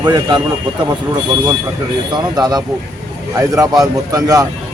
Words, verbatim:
రాబోయే కాలంలో కొత్త బస్సులు కూడా కొనుగోలు ప్రక్రియ చేస్తాను. దాదాపు హైదరాబాద్ మొత్తంగా